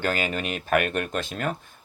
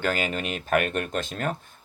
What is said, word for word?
경의 눈이 밝을 것이며